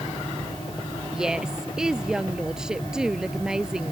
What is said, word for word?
Yes, his young lordship do look amazing.